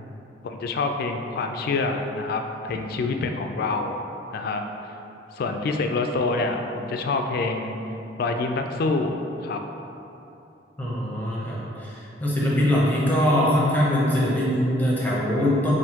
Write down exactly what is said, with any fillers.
ผมจะชอบเพลงความเชื่อนะครับเพลงชีวิตเป็นของเรานะครับส่วนพี่เสกโลโซเนี่ยผมจะชอบเพลงรอยยิ้มนักสู้ครับอ๋อครับแล้วศิลปินเหล่านี้ก็ค่อนข้างเป็นศิลปินแถวต้น